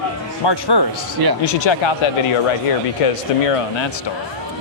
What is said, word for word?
March first. Yeah. You should check out that video right here because the mural in that store.